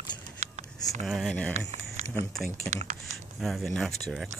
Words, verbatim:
So anyway, I'm thinking I have enough to record.